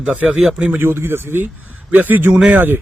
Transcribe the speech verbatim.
ਦੱਸਿਆ ਸੀ ਆਪਣੀ ਮੌਜੂਦਗੀ ਦੱਸੀ ਸੀ ਵੀ ਅਸੀਂ ਜੂਨੇ ਆ ਜੇ